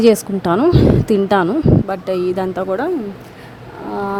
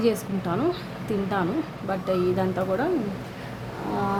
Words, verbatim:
చేసుకుంటాను, తింటాను. బట్ ఇదంతా కూడా